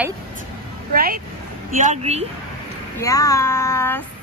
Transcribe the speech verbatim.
Right? Right? You agree? Yes.